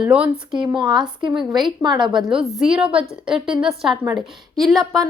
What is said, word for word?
Loan scheme ಆ ಸ್ಕೀಮಿಗೆ weight ಮಾಡೋ ಬದಲು ಝೀರೋ ಬಜೆಟಿಂದ ಸ್ಟಾರ್ಟ್ ಮಾಡಿ. ಇಲ್ಲಪ್ಪ